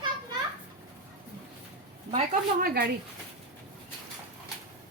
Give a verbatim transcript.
বাইকত নহয় গাড়ীত